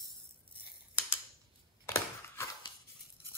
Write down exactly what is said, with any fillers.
(no speech)